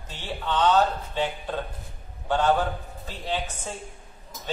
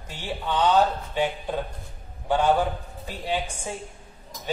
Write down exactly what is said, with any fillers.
P R vector बराबर P x